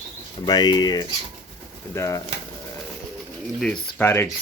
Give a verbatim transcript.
by the uh, these parrots.